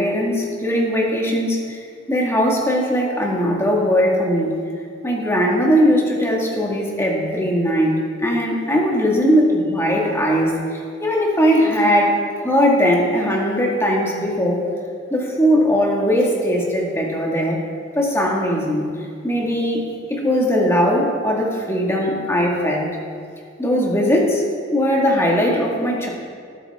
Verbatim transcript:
parents during vacations, their house felt like another world for me. My grandmother used to tell stories every night, and I would listen with wide eyes, even if I had heard them a hundred times before. The food always tasted better there for some reason. Maybe it was the love or the freedom I felt. Those visits were the highlight of my childhood.